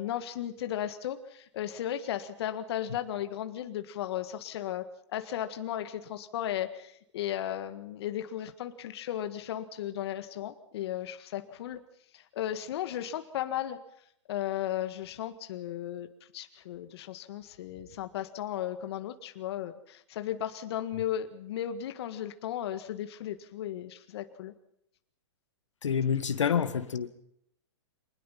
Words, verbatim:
une infinité de restos. Heu, c'est vrai qu'il y a cet avantage-là dans les grandes villes de pouvoir, heu, sortir, heu, assez rapidement avec les transports et et hem et découvrir plein de cultures, heu, différentes, heu, dans les restaurants et heu, je trouve ça cool. Heu, sinon je chante pas mal. Heu, je chante, heu, tout type, heu, de chansons. C'est c'est un passe-temps, heu, comme un autre, tu vois? Heu, ça fait partie d'un de mes ho de mes hobbies quand j'ai le temps, heu, ça défoule et tout et je trouve ça cool. T'es multitalent en fait.